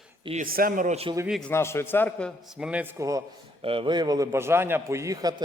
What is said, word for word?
І семеро чоловік з нашої церкви, з Хмельницького, виявили бажання поїхати.